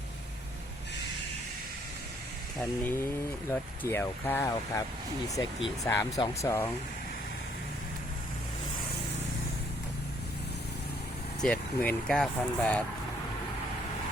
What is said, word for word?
คันนี้รถเกี่ยวข้าวครับอิซากิสามสองสองเจ็ดหมื่นเก้าพันบาท